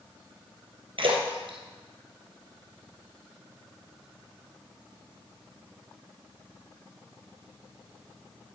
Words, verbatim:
(no speech)